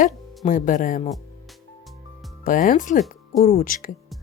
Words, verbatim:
Тепер ми беремо пензлик у ручки